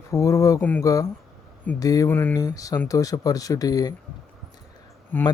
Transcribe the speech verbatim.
పూర్వకంగా దేవునిని సంతోషపరచుటయే.